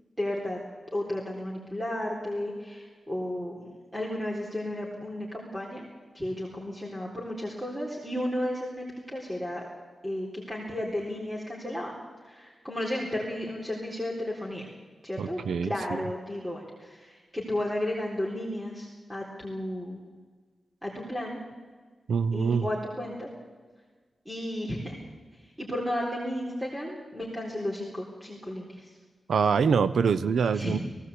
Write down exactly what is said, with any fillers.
de verdad, o tratan de manipularte, o alguna vez estuve en una, una campaña que yo comisionaba por muchas cosas y una de esas métricas era eh, qué cantidad de líneas cancelaba. Como no sé, un, tervi- un servicio de telefonía, ¿cierto? Ok, sí. Claro, digo, bueno, que tú vas agregando líneas a tu, a tu plan y, o Ujú. a tu cuenta y, y por no darle mi Instagram me canceló cinco, cinco líneas. Ay, no, pero eso ya es un, Sí.